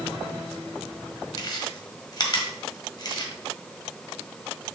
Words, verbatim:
(no speech)